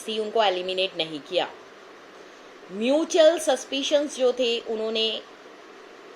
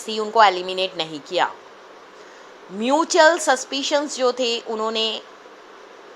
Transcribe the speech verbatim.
सी उनको एलिमिनेट नहीं किया। म्यूचुअल सस्पिशंस जो थे उन्होंने